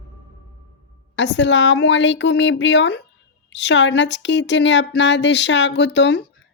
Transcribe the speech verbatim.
আসসালামু আলাইকুম এভরিওয়ান, স্বর্ণাজ কিচেনে আপনাদের স্বাগতম।